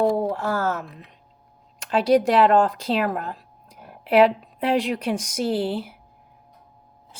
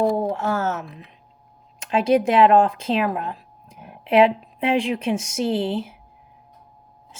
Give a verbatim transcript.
um, I did that off camera. And as you can see,